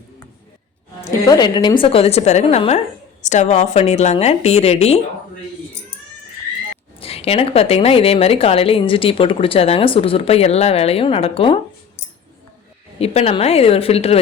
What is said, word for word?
இப்போ ரெண்டு நிமிஷம் கொதிச்ச பிறகு நம்ம ஸ்டவ் ஆஃப் பண்ணிடலாங்க. Tea ready. எனக்கு பார்த்திங்கன்னா இதே மாதிரி காலையில் இஞ்சி டீ போட்டு குடித்தாதாங்க சுறுசுறுப்பாக எல்லா வேலையும் நடக்கும். இப்போ நம்ம இது ஒரு ஃபில்டர்